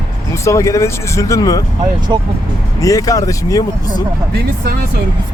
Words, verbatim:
Mustafa gelemediği için üzüldün mü? Hayır, çok mutluyum. Niye kardeşim? Niye mutlusun? Deniz sana sor.